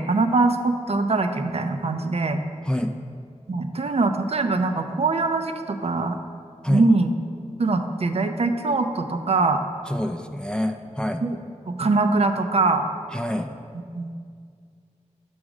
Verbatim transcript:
穴場スポットだらけみたいな感じで、はい。ね、というのは、例えばなんか紅葉の時期とかはい。見に行くのって、大体京都とか、そうですね。はい。鎌倉とか、はい。